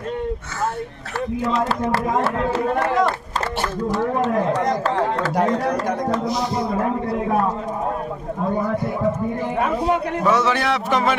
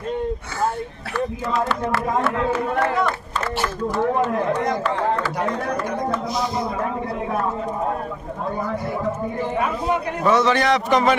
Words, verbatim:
जो ओवर है और वहाँ से बहुत बढ़िया कंपनी।